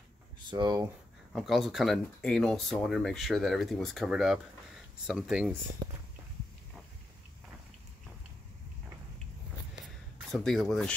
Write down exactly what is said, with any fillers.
So I'm also kind of anal, so I wanted to make sure that everything was covered up. Some things, some things I wasn't